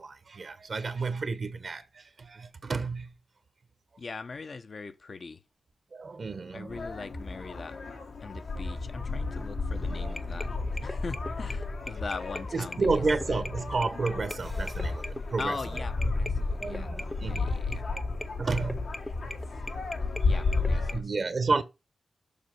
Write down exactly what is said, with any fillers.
Yeah, so I got went pretty deep in that. Yeah, Merida is very pretty. Mm-hmm. I really like Merida and the beach. I'm trying to look for the name of that of that one town. It's Progreso. It's called Progreso. That's the name of it. Progreso. Oh yeah, Progreso. Yeah. Mm-hmm. Yeah, yeah, Progreso. Yeah, it's on.